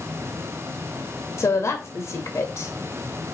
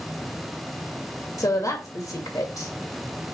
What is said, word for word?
So that's the secret.